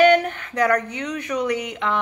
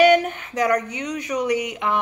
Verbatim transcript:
that are usually um,